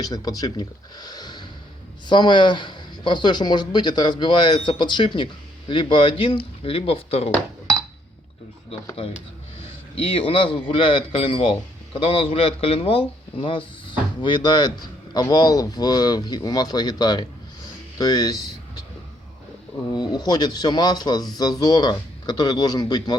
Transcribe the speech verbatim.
подшипниках. Самое простое, что может быть, это разбивается подшипник либо один, либо второй, который сюда ставится. И у нас гуляет коленвал. Когда у нас гуляет коленвал, у нас выедает овал в, в маслогитаре. То есть уходит все масло с зазора, который должен быть